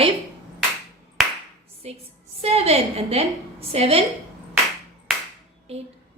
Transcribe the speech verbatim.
five, six, seven, and then seven, eight,